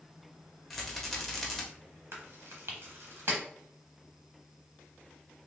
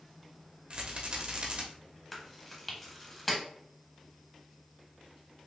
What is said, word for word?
(no speech)